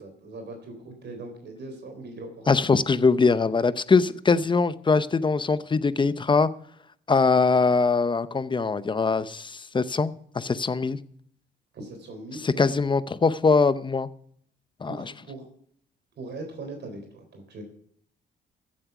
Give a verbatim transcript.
Ça va te coûter donc les deux cents millions en Ah, je pense que je vais oublier Ravala. Parce que c'est- quasiment, je peux acheter dans le centre-ville de Kenitra à, à combien? On va dire à sept cents, à sept cent mille. en sept cent mille. C'est quasiment trois fois moins. Ah, Pour, je- pour, pour être honnête avec toi, donc j'ai